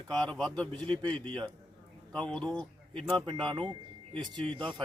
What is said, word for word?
ਸਰਕਾਰ ਵੱਧ ਬਿਜਲੀ ਭੇਜਦੀ ਆ ਤਾਂ ਉਦੋਂ ਇਹਨਾਂ ਪਿੰਡਾਂ ਨੂੰ ਇਸ ਚੀਜ਼ ਦਾ